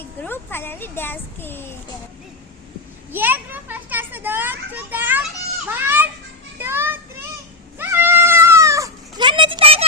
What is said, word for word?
Group finally dance కి ఏ group first వస్తుందో చూద్దాం. One two three go. నన్ను